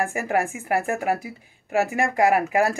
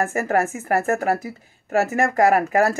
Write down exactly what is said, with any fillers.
trente-cinq, trente-six, trente-sept, trente-huit, trente-neuf, quarante, quarante et un.